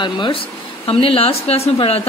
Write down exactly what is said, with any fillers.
Farmers. हमने last class में पढ़ा था